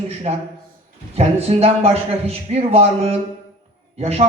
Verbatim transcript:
düşünen, kendisinden başka hiçbir varlığın yaşam